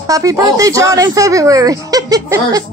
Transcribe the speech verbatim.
Happy birthday, John, in February. First